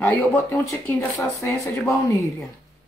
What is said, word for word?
Aí eu botei um tiquinho dessa essência de baunilha.